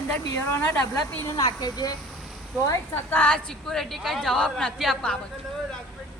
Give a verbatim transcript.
અંદર બિયરોના ડબલા પીને નાખે છે તોય છતાં આ સિક્યુરિટી કંઈ જવાબ નથી આપવા.